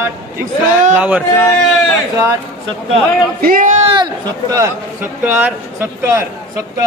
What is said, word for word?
flower सत्तर सत्तर सत्तर सत्तर सत्तर सत्तर